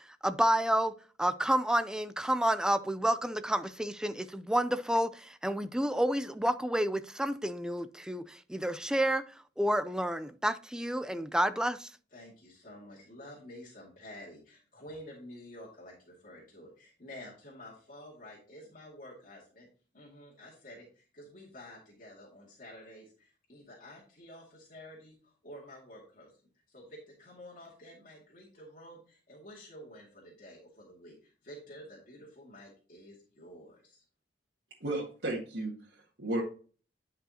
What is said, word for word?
a bio. Uh, come on in, come on up. We welcome the conversation. It's wonderful. And we do always walk away with something new to either share or learn. Back to you, and God bless. Thank you so much. Love me some Patty, Queen of New York, I like to refer to it. Now, to my far right is my work husband. Mm-hmm, I said it because we vibe together on Saturdays. Either I tee off for Saturday or my work husband. So, Victor, come on off that mic, greet the room, and what's your win for the day or for the week? Victor, the beautiful mic is yours. Well, thank you. Work